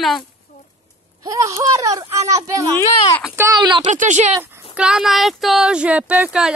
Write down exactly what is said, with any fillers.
Horor Anabela. Ne, klauna, protože klána je to, že perka